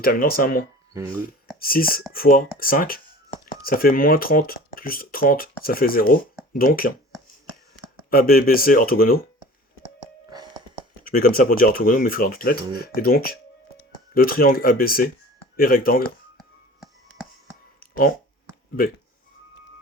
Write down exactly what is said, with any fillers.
Terminant, c'est un moins. Oui. six fois cinq, ça fait moins trente, plus trente, ça fait zéro. Donc, A, B, B, C, orthogonaux. Je mets comme ça pour dire orthogonaux, mais il faudra toutes lettres. Oui. Et donc, le triangle A B C est rectangle en B.